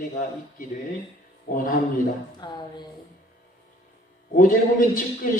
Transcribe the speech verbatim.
가 있기를 원합니다. 아멘. 오 절 보면 측근이